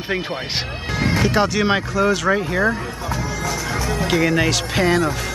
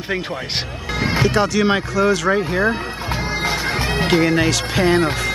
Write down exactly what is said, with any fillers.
thing twice. I think I'll do my clothes right here. Give you a nice pan of